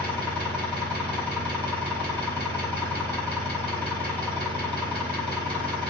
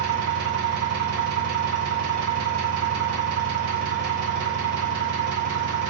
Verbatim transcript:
(no speech)